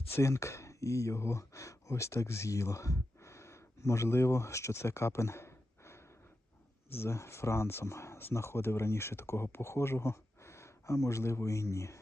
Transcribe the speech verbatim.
цинк і його ось так з'їло. Можливо, що це капен з Францем. Знаходив раніше такого похожого, а можливо і ні.